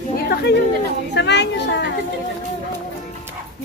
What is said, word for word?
Dito kayo. Samahan niyo siya.